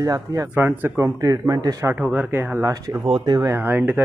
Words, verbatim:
जाती है। फ्रंट से कॉम ट्रीटमेंट स्टार्ट होकर के यहाँ लास्ट होते हुए यहाँ एंड कर